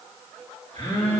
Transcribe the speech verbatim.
Hmm.